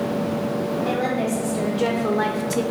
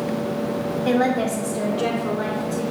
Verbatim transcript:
They led their sister a dreadful life, too.